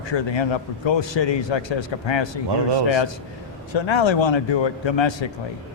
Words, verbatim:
They ended up with ghost cities, excess capacity, huge stats. So now they want to do it domestically.